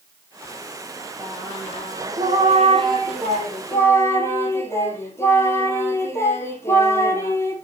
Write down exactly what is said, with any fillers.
(no speech)